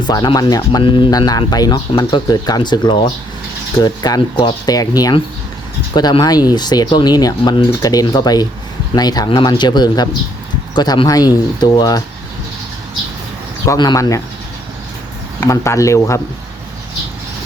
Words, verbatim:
ฝาน้ำมันเนี่ยมันนานๆไปเนาะมันก็เกิดการสึกหรอเกิดการกรอบแตกเหี่ยงก็ทำให้เศษพวกนี้เนี่ยมันกระเด็นเข้าไปในถังน้ำมันเชื้อเพลิงครับก็ทำให้ตัวก๊อกน้ำมันเนี่ยมันตันเร็วครับ